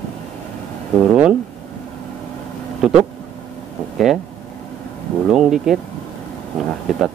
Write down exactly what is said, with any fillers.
turun, tutup. Oke, gulung dikit. Nah, kita